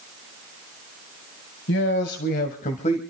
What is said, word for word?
Yes, we have complete